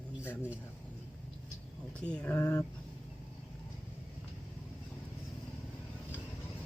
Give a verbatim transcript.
แบบนี้ครับโอเคครับ